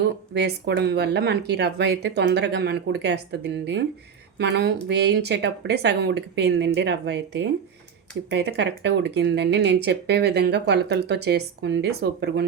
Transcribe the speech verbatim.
వేసుకోవడం వల్ల మనకి రవ్వ అయితే తొందరగా మనకు ఉడికేస్తుందండి. మనం వేయించేటప్పుడే సగం ఉడికిపోయిందండి రవ్వ అయితే. ఇప్పుడైతే కరెక్ట్గా ఉడికిందండి. నేను చెప్పే విధంగా కొలతలతో చేసుకోండి, సూపర్గా